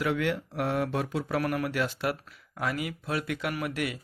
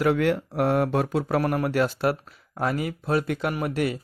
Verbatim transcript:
द्रव्ये भरपूर प्रमाणामध्ये असतात आणि फळ पिकांमध्ये